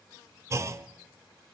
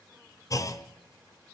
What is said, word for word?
(no speech)